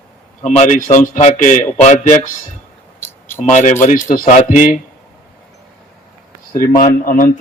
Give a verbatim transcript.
हमारी संस्था के उपाध्यक्ष, हमारे वरिष्ठ साथी श्रीमान अनंत